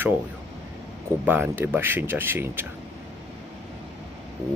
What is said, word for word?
shoyo kubantu bashintsha shintsha